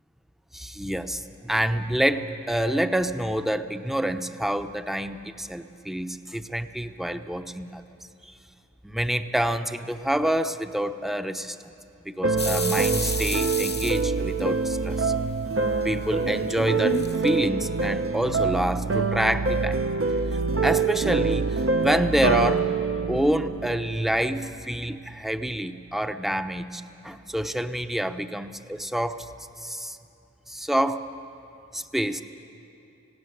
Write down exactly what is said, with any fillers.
Yes, and let uh, let us know that ignorance how the time itself feels differently while watching others. Minute turns into hours without uh, resistance because our mind stay engaged without stress. People enjoy that feelings and also last to track the time, especially when their own uh, life feel heavily or damaged. Social media becomes a soft, s- soft space